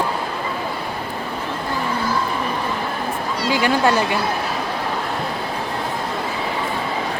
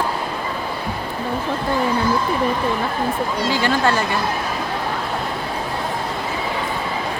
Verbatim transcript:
Hindi, ganun talaga.